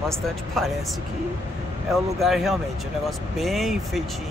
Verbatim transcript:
bastante, parece que é o lugar realmente, um negócio bem feitinho.